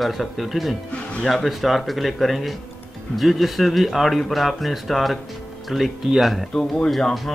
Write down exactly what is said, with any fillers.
कर सकते हो। ठीक है, यहाँ पे स्टार पे क्लिक करेंगे। जिस जिस भी ऑडियो पर आपने स्टार क्लिक किया है तो वो यहाँ